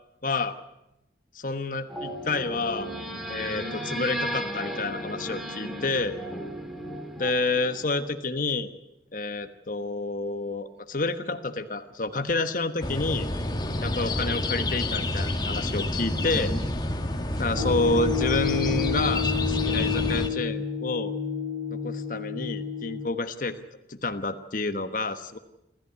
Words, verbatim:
は、そんないっかいは、えーと、潰れかかったみたいな話を聞いて、で、そういう時に、えーと、潰れかかったというか、そう、駆け出しの時に、やっぱりお金を借りていたみたいな話を聞いて、だからそう、自分が好きな居酒屋チェーンを残すために銀行が一役買ってたんだっていうのがすごい